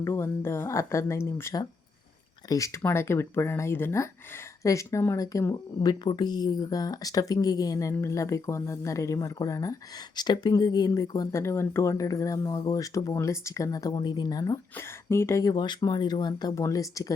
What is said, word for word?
ಒಂದು ಹತ್ತು ಹದಿನೈದು ನಿಮಿಷ ರೆಸ್ಟ್ ಮಾಡೋಕ್ಕೆ ಬಿಟ್ಬಿಡೋಣ. ಇದನ್ನು ರೆಸ್ಟ್ನ ಮಾಡೋಕ್ಕೆ ಬಿಟ್ಬಿಟ್ಟು ಈಗ ಸ್ಟಫಿಂಗಿಗೆ ಏನೇನೆಲ್ಲ ಬೇಕು ಅನ್ನೋದನ್ನ ರೆಡಿ ಮಾಡ್ಕೊಳ್ಳೋಣ. ಸ್ಟಫಿಂಗಿಗೆ ಏನು ಬೇಕು ಅಂತಂದರೆ ಒಂದು ಟೂ ಹಂಡ್ರೆಡ್ ಗ್ರಾಮ್ ಆಗುವಷ್ಟು ಬೋನ್ಲೆಸ್ ಚಿಕನ್ನ ತೊಗೊಂಡಿದ್ದೀನಿ ನಾನು. ನೀಟಾಗಿ ವಾಶ್ ಮಾಡಿರುವಂಥ ಬೋನ್ಲೆಸ್ ಚಿಕನ್